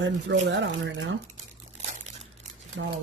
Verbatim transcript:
Go ahead and throw that on right now. Not a